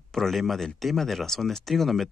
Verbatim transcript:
Problema del tema de razones trigonométricas